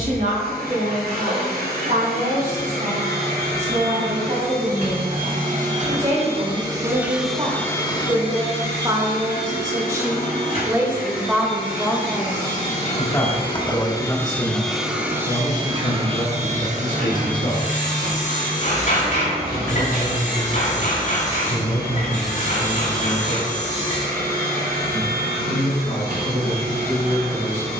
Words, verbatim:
should not compare with how farmers from small local living territory were faced with the fires, searching ways to value long items. In fact, growing is not the same. Farmers determine what and when the space will sell. Another important difference is remote farming and commercial farming. In Indian farms cultivate period-based